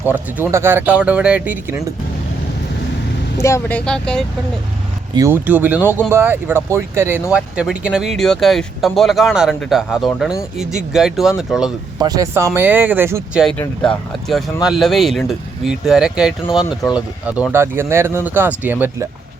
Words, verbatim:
കുറച്ച് ചൂണ്ടക്കാരൊക്കെ അവിടെ ഇവിടെ ആയിട്ട് ഇരിക്കുന്നുണ്ട്. യൂട്യൂബിൽ നോക്കുമ്പോ ഇവിടെ പൊഴിക്കരേന്ന് വറ്റ പിടിക്കുന്ന വീഡിയോ ഒക്കെ ഇഷ്ടം പോലെ കാണാറുണ്ട് കേട്ടാ. അതുകൊണ്ടാണ് ഈ ജിഗായിട്ട് വന്നിട്ടുള്ളത്. പക്ഷെ സമയം ഏകദേശം ഉച്ചയായിട്ടുണ്ട് കേട്ടാ. അത്യാവശ്യം നല്ല വെയിലുണ്ട്. വീട്ടുകാരൊക്കെ ആയിട്ടാണ് വന്നിട്ടുള്ളത്. അതുകൊണ്ട് അധികം നേരം നിന്ന് കാസ്റ്റ് ചെയ്യാൻ പറ്റില്ല.